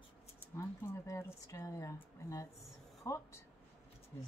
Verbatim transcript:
One thing about Australia, when it's hot,